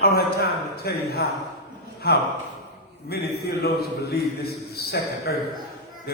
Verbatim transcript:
I don't have time to tell you how, how many theologians believe this is the second earth.